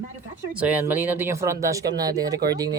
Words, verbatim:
So yan, malinaw din yung front dashcam natin, recording